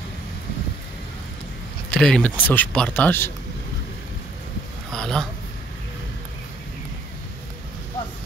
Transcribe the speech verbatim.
الدراري ما تنساوش بارطاج. فوالا.